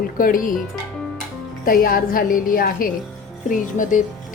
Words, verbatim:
कढी तयार झालेली आहे. फ्रीजमध्ये